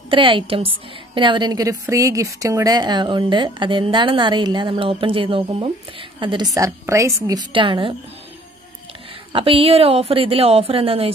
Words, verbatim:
ഇത്ര ഐറ്റംസ്. പിന്നെ അവരെനിക്കൊരു ഫ്രീ ഗിഫ്റ്റും കൂടെ ഉണ്ട്. അതെന്താണെന്ന് അറിയില്ല. നമ്മൾ ഓപ്പൺ ചെയ്ത് നോക്കുമ്പം അതൊരു സർപ്രൈസ് ഗിഫ്റ്റാണ്. അപ്പോൾ ഈ ഒരു ഓഫർ ഇതിലെ ഓഫർ എന്താണെന്ന്